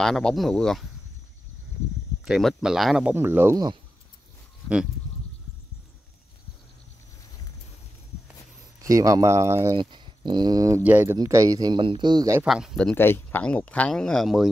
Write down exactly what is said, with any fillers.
lá nó bóng rồi quý con. Cây mít mà lá nó bóng mình lưỡng không. Ừ. Khi mà mà về định kỳ thì mình cứ gãy phân định kỳ khoảng một tháng mười